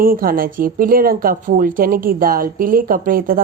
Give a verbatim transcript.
नहीं खाना चाहिए। पीले रंग का फूल, चने की दाल, पीले कपड़े तथा